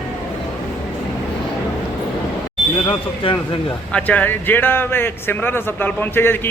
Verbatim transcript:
ਮੇਰਾ ਸੁਖਚੈਨ ਸਿੰਘ ਆ। ਅੱਛਾ, ਜਿਹੜਾ ਸਿਮਰਨ ਹਸਪਤਾਲ ਪਹੁੰਚੇ ਜੀ